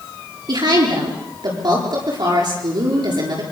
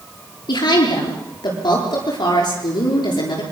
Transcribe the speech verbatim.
Behind them, the bulk of the forest loomed as another